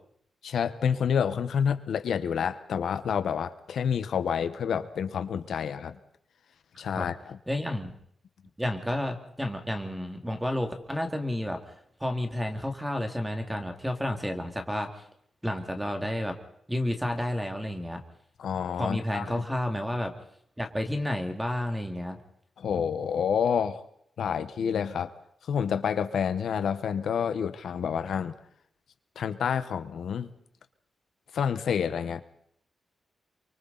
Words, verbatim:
ใช่เป็นคนที่แบบค่อนข้างละเอียดอยู่แล้วแต่ว่าเราแบบว่าแค่มีเขาไว้เพื่อแบบเป็นความอุ่นใจอะครับใช่ครับแล้วอย่างอย่างก็อย่างอย่างมองว่าโลก็น่าจะมีแบบพอมีแพลนคร่าวๆเลยใช่ไหมในการแบบเที่ยวฝรั่งเศสหลังจากว่าหลังจากเราได้แบบยื่นวีซ่าได้แล้วอะไรอย่างเงี้ยอ๋อ พอมีแพลนคร่าวๆไหมว่าแบบอยากไปที่ไหนบ้างอะไรอย่างเงี้ยโหหลายที่เลยครับคือผมจะไปกับแฟนใช่ไหมแล้วแฟนก็อยู่ทางแบบว่าทางทางใต้ของฝรั่งเศสอะไรเงี้ย